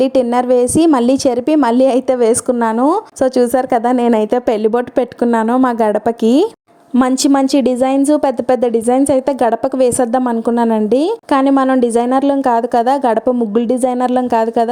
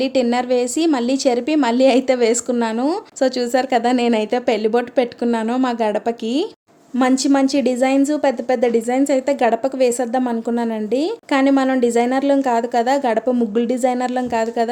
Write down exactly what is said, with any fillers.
Thinner వేసి మళ్ళీ చెరిపి మళ్ళీ అయితే వేసుకున్నాను. సో చూసారు కదా, నేనైతే పెళ్లి బొట్టు పెట్టుకున్నాను మా గడపకి. మంచి మంచి డిజైన్స్, పెద్ద పెద్ద డిజైన్స్ అయితే గడపకు వేసేద్దాం అనుకున్నానండి. కానీ మనం డిజైనర్లం కాదు కదా, గడప ముగ్గులు డిజైనర్లం కాదు కదా.